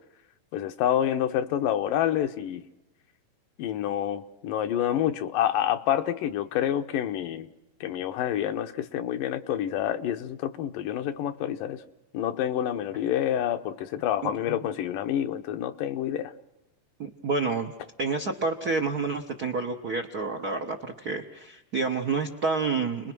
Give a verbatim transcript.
pues he estado viendo ofertas laborales y, y no, no ayuda mucho. A- a- aparte que yo creo que mi, que mi hoja de vida no es que esté muy bien actualizada y ese es otro punto. Yo no sé cómo actualizar eso. No tengo la menor idea porque ese trabajo a mí me lo consiguió un amigo, entonces no tengo idea. Bueno, en esa parte más o menos te tengo algo cubierto, la verdad, porque, digamos, no es tan,